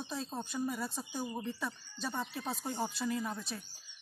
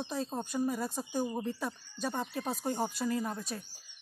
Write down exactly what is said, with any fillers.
तो एक ऑप्शन में रख सकते हो, वो भी तब जब आपके पास कोई ऑप्शन ही ना बचे।